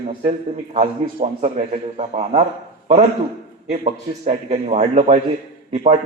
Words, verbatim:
नसेल तर मी खासगी स्पॉन्सर याच्याकरता पाहणार, परंतु हे बक्षीस त्या ठिकाणी वाढलं पाहिजे. डिपार्टमेंट